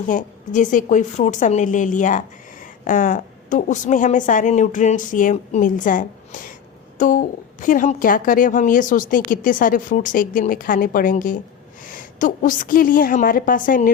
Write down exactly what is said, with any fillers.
है। जैसे कोई फ्रूट्स हमने ले लिया आ, तो उसमें हमें सारे न्यूट्रिएंट्स ये मिल जाए, तो फिर हम क्या करें। अब हम ये सोचते हैं कितने सारे फ्रूट्स एक दिन में खाने पड़ेंगे, तो उसके लिए हमारे पास है